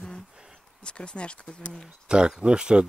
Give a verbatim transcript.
Из Красноярска звонили. Так, ну что,